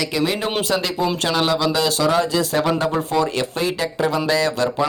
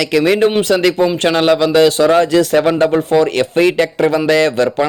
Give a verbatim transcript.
மீண்டும் சந்திப்போம். சேனல்ல வந்து Swaraj seven double four F I tractor வந்து விற்பனை